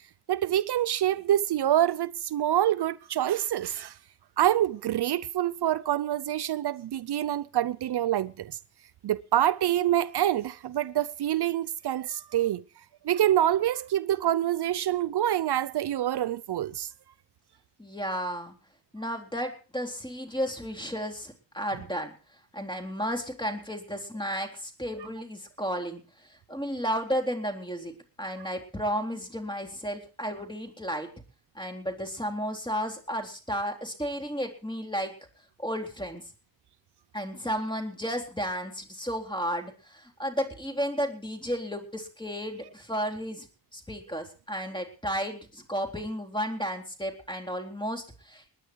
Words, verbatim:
that we can shape this year with small good choices. I'm grateful for conversation that begin and continue like this. The party may end, but the feelings can stay. We can always keep the conversation going as the year unfolds. Yeah, now that the serious wishes are done, and I must confess the snacks table is calling. I mean, louder than the music, and I promised myself I would eat light, and but the samosas are star- staring at me like old friends, and someone just danced so hard uh, that even the D J looked scared for his speakers. And I tried copying one dance step and almost